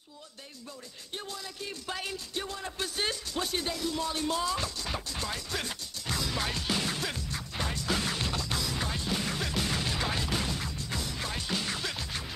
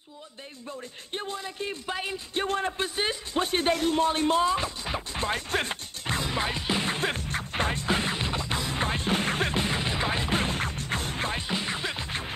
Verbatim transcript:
They wrote it. You wanna keep biting? You wanna persist? What should they do, Marley Marl? Bite this, bite this, bite this, bite this, bite this, bite this.